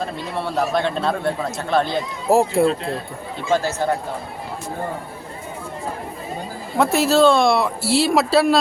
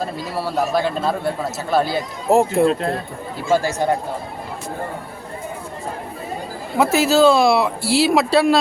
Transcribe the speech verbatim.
Minimum ಒಂದು ಅರ್ಧ ಗಂಟೆನಾರು ಬೇಕು ಅಣ್ಣ ಚಕ್ಳ ಅಳಿಯಕ್ಕೆ. ಓಕೆ ಓಕೆ ಓಕೆ ಇಪ್ಪತ್ತೈದು ಸಾವಿರ ಆಗ್ತಾವೆ. ಮತ್ತು ಇದು ಈ ಮಟನ್